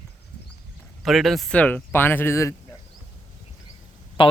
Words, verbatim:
पर्यटन स्थळ पाहण्यासाठी जर